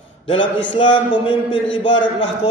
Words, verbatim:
Dalam Islam, pemimpin ibarat nahkoda.